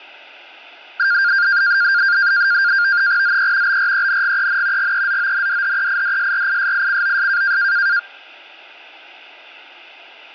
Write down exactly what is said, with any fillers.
(no speech)